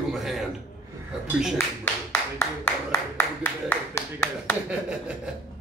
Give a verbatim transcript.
Give him a hand. I appreciate it, bro. Thank you. All right. Have a good day. Thank you, guys.